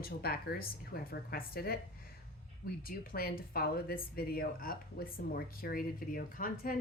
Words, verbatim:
backers who have requested it. We do plan to follow this video up with some more curated video content